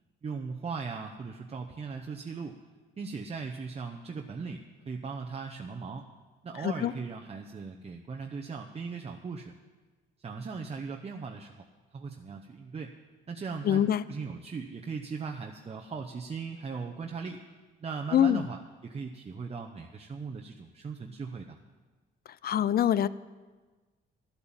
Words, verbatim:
用画呀或者说照片来做记录，并写下一句像“这个本领可以帮了他什么忙”。那偶尔也好的，可以让孩子给观察对象编一个小故事，想象一下遇到变化的时候他会怎么样去应对。那这样它明白。不仅有趣，也可以激发孩子的好奇心还有观察力。那慢慢的嗯，话，也可以体会到每个生物的这种生存智慧的。好，那我了